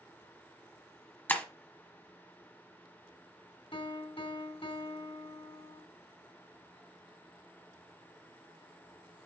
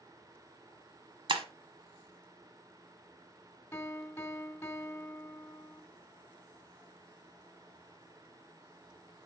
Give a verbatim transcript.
(no speech)